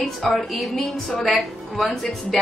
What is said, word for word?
or evening, so that once it's